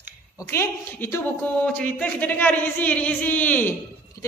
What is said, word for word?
Okey, itu buku cerita. Kita dengar Ri Izzy, Ri Izzy. Kita